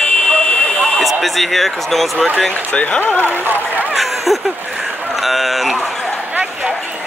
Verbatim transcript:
It's busy here because no one's working. Say hi! And